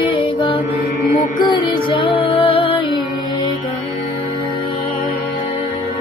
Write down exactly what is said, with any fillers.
मुकर जा